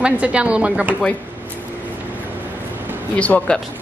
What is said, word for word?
Recommend sit down a little more, Grumpy Boy. You just woke up.